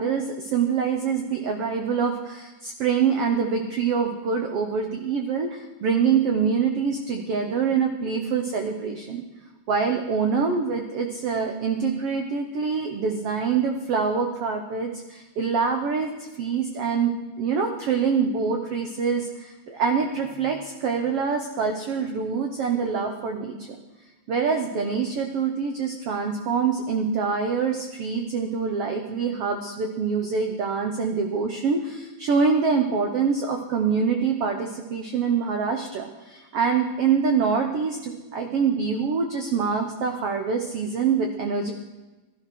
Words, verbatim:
This symbolizes the arrival of spring and the victory of good over the evil, bringing communities together in a playful celebration. While Onam, with its uh, intricately designed flower carpets, elaborate feast, and you know thrilling boat races, and it reflects Kerala's cultural roots and the love for nature. Whereas Ganesh Chaturthi just transforms entire streets into lively hubs with music, dance, and devotion, showing the importance of community participation in Maharashtra. And in the Northeast, I think Bihu just marks the harvest season with energy